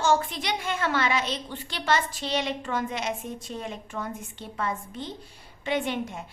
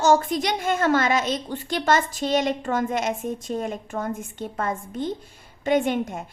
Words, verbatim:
Oxygen है हमारा एक, उसके पास छः इलेक्ट्रॉन्स है, ऐसे छः इलेक्ट्रॉन्स इसके पास भी प्रेजेंट है।